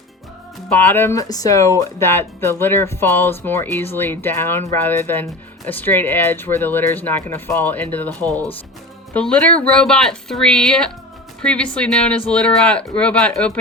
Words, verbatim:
bottom so that the litter falls more easily down rather than a straight edge where the litter is not going to fall into the holes. The Litter Robot three, previously known as Litter Robot Open